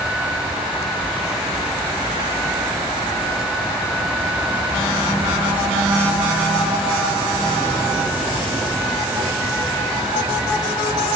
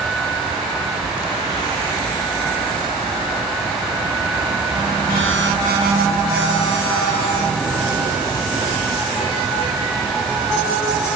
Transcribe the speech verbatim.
(no speech)